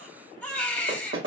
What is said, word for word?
(no speech)